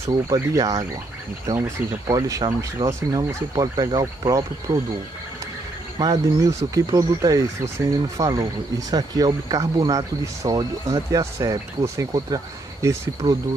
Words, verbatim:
sopa de água. Então você já pode deixar misturar, senão você pode pegar o próprio produto. Mas Admilson, que produto é esse? Você ainda não falou. Isso aqui é o bicarbonato de sódio antiasséptico. Você encontra esse produto